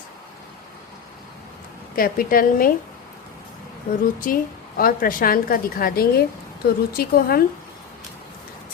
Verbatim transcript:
Capital में रुचि और प्रशांत का दिखा देंगे। तो रुचि को हम